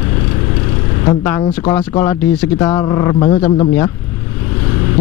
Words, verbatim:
tentang sekolah-sekolah di sekitar Banyuwangi teman-teman ya.